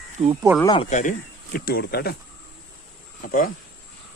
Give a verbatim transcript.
തൂപ്പുള്ള ആൾക്കാർ ഇട്ട് കൊടുക്കാം കേട്ടോ. അപ്പോൾ